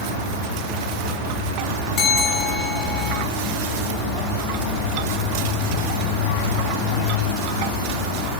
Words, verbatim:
(no speech)